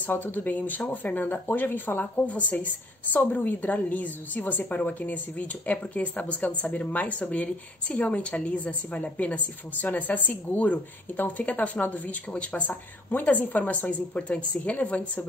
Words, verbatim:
Pessoal, tudo bem? Eu me chamo Fernanda. Hoje eu vim falar com vocês sobre o Hydra liso. Se você parou aqui nesse vídeo é porque está buscando saber mais sobre ele, se realmente alisa, se vale a pena, se funciona, se é seguro. Então fica até o final do vídeo que eu vou te passar muitas informações importantes e relevantes sobre